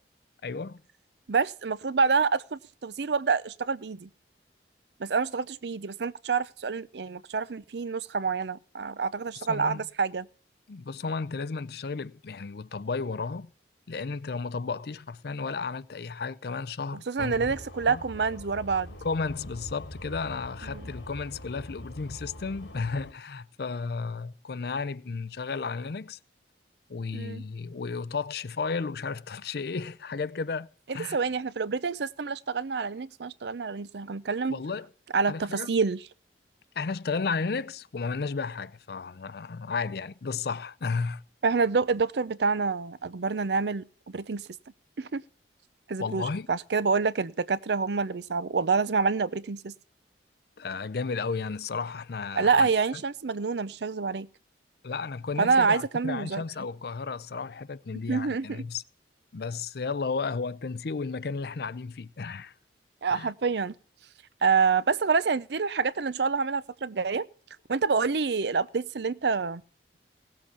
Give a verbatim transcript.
ايوه. بس المفروض بعدها ادخل في التفاصيل وابدا اشتغل بايدي. بس انا ما اشتغلتش بايدي، بس انا ما كنتش اعرف السؤال، يعني ما كنتش اعرف ان في نسخه معينه، اعتقد بص اشتغل هو احدث حاجه. بص هو انت لازم تشتغلي يعني وتطبقي وراها، لان انت لو ما طبقتيش حرفيا ولا عملت اي حاجه كمان شهر وخصوصا ان لينكس كلها كوماندز ورا بعض. كومنتس بالظبط كده. انا خدت الكومنتس كلها في الاوبريتنج سيستم فكنا يعني بنشغل على لينكس و... امم وتاتش فايل ومش عارف تاتش ايه حاجات كده. انت ثواني، احنا في الاوبريتنج سيستم لا اشتغلنا على لينكس ولا اشتغلنا على ويندوز، احنا كنا بنتكلم والله على انا فاكر التفاصيل. احنا اشتغلنا على لينكس وما عملناش بيها حاجه، فعادي يعني ده الصح. احنا الدك... الدكتور بتاعنا اجبرنا نعمل اوبريتنج سيستم از بروجكت، والله فعشان كده بقول لك الدكاتره هم اللي بيصعبوا، والله لازم عملنا اوبريتنج سيستم. ده جامد قوي يعني الصراحه. احنا لا هي عين شمس مجنونه، مش هكذب عليك. لا انا كنت فانا نفسي اجي عايزه على فكره اكمل عين شمس مذاكره. او القاهره الصراحه، الحتت من دي يعني كان نفسي. بس يلا هو هو التنسيق والمكان اللي احنا قاعدين فيه. حرفيا. آه بس خلاص، يعني دي الحاجات اللي ان شاء الله هعملها الفتره الجايه. وانت بقول لي الابديتس اللي انت